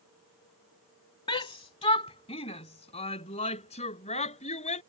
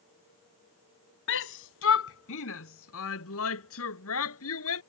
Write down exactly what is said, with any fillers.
Mister Penis, I'd like to wrap you in